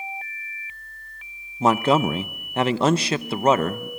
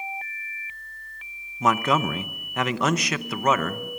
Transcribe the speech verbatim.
Montgomery, having unshipped the rudder,